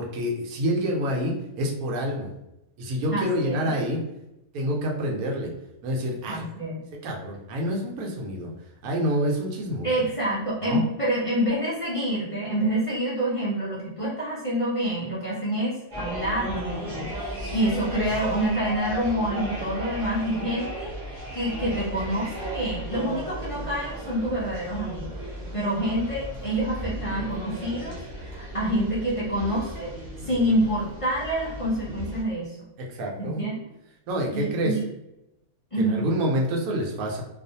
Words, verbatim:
Porque si él llegó ahí, es por algo. Y si yo Así quiero llegar es. ahí, tengo que aprenderle. No decir, ay, ese cabrón, ay, no es un presumido, ay, no, es un chismoso. Exacto, ¿no? en, pero en vez de seguirte, en vez de seguir tu ejemplo, lo que tú estás haciendo bien, lo que hacen es hablar mal de ti. Y eso crea una cadena de rumores y todo lo demás. Y gente que, que te conoce bien, los únicos que no caen son tus verdaderos amigos. Pero gente, ellos afectan a conocidos, a gente que te conoce sin importarle las consecuencias de eso. Exacto. ¿Entiendes? No, ¿y qué crees? Que en algún momento esto les pasa.